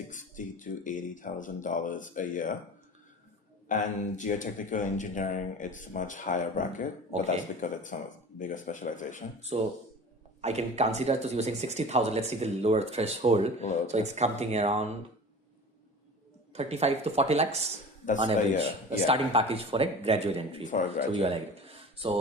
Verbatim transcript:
sixty to eighty thousand dollars a year. And geotechnical engineering, it's much higher bracket, but okay. that's because it's a bigger specialization. So I can consider, so you were saying sixty thousand, let's see the lower threshold. Oh, okay. So it's something around thirty-five to forty lakhs that's on average. A, the yeah. starting package for a graduate entry. For a graduate. So you are like, so